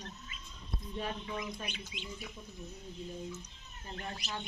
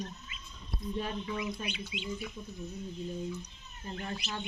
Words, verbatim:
গাছ বড় কাটতেছিল যে কত বড় হয়ে গেল